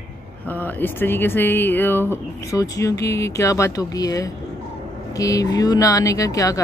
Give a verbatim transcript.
इस तरीके से सोच रही हूँ कि क्या बात हो गई है कि व्यू ना आने का क्या